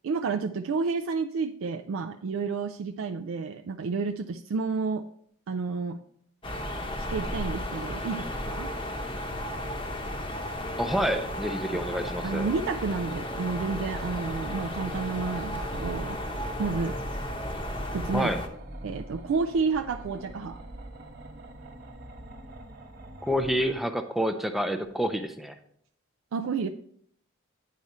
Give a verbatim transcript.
今からちょっと恭平さんについて、まあ、いろいろ知りたいので、なんかいろいろちょっと質問を、あの、していきたいんですけど、いいですか？あ、はい。ぜひぜひお願いします。あの、に択なんで、あの全然、あの、もう簡単なものなんですけど、まず、一つ目。はい。えっと、コーヒー派か紅茶か派。コーヒー派か紅茶か、えっと、コーヒーですね。あ、コーヒーで。